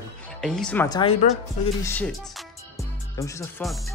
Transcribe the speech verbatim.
Hey, you see my tire, bro? Look at these shits. Them shits are fucked.